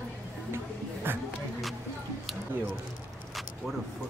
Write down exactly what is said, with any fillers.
Ew. What a fuck.